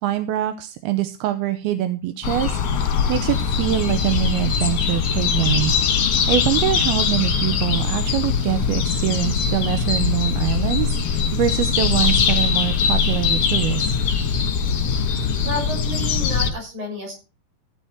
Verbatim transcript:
climb rocks, and discover hidden beaches makes it feel like a mini adventure playground. I wonder how many people actually get to experience the lesser known islands versus the ones that are more popular with tourists. Probably not as many as